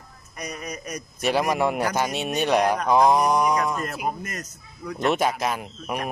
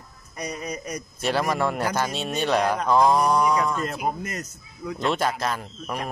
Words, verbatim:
เจรมานนท์เนี่ยธานินนี่เหรออ๋อผมนี่รู้จักกัน